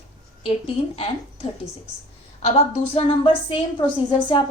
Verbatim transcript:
Eighteen and thirty six. अब आप दूसरा नंबर सेम प्रोसीजर से आप